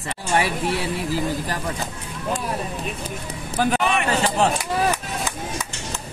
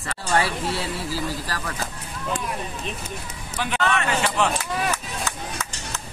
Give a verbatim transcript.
White दी है नहीं दी मुझे क्या पता।